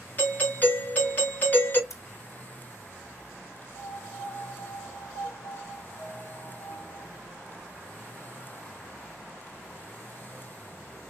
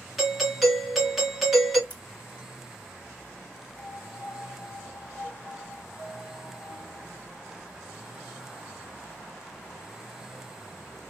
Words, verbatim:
(no speech)